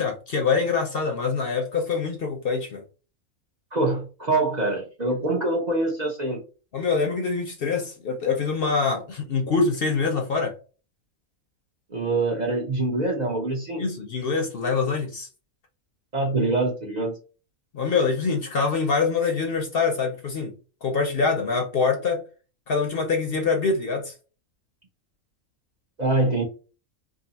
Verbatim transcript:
Ah, que agora é engraçada, mas na época foi muito preocupante, meu. Pô, qual, cara? Eu, como que eu não conheço essa ainda? Ô, meu, eu lembro que em dois mil e vinte e três eu, eu fiz uma, um curso de seis meses lá fora. Ah, era de inglês, né? Um bagulho assim? Isso, de inglês, lá em Los Angeles. Ah, tô ligado, tô ligado. Ô, meu, daí, tipo assim, a gente ficava em várias modalidades universitárias, sabe? Tipo assim, compartilhada, mas a porta, cada um tinha uma tagzinha pra abrir, tá ligado? Ah, entendi.